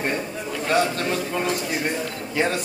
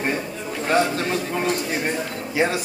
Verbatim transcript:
Dağıttığımız bonus gibi yarısı